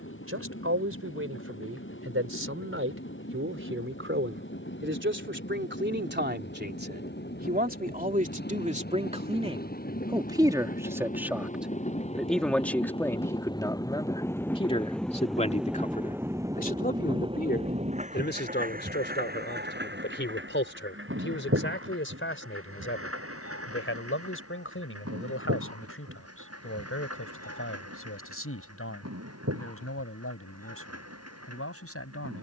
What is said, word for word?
Just always be waiting for me, and then some night you will hear me crowing." "It is just for spring cleaning time," Jane said. "He wants me always to do his spring cleaning." "Oh, Peter," she said, shocked. But even when she explained, he could not remember. "Peter," said Wendy the comforter, "I should love you in the beard." And Missus Darling stretched out her arms to him, but he repulsed her, and he was exactly as fascinating as ever. They had a lovely spring cleaning in the little house on the treetops, or very close to the fire, so as to see to darn. There was no other light in the nursery, and while she sat darning,